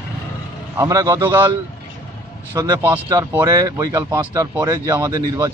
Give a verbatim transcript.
আমরা গতকাল সন্ধ্যে পাঁচটার পরে বৈকাল পাঁচটার পরে যে আমাদের নির্বাচন